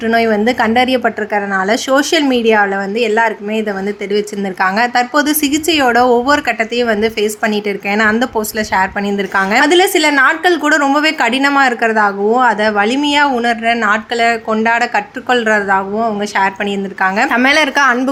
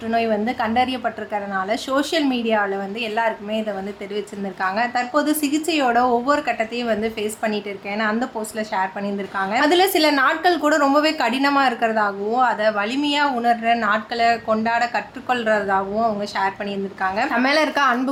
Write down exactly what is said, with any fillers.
புற்றுநோய் வந்து கண்டறியப்பட்டிருக்கிறதுனால சோஷியல் மீடியாவில் வந்து எல்லாருக்குமே இதை வந்து தெரிவிச்சிருந்திருக்காங்க. தற்போது சிகிச்சையோட ஒவ்வொரு கட்டத்தையும் வந்து ஃபேஸ் பண்ணிட்டு இருக்கேன்னு அந்த போஸ்ட்டில் ஷேர் பண்ணியிருந்திருக்காங்க. அதில் சில நாட்கள் கூட ரொம்பவே கடினமாக இருக்கிறதாகவும் அதை வலிமையாக உணர்கிற நாட்களை கொண்டாட கற்றுக்கொள்கிறதாகவும் அவங்க ஷேர் பண்ணியிருந்திருக்காங்க. நம்ம மேலே இருக்க அன்பு